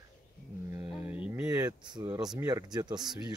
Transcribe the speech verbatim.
имеет размер где-то свыше